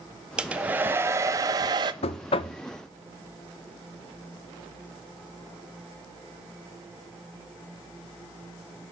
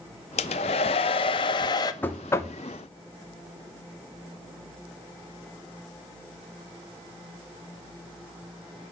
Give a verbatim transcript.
(no speech)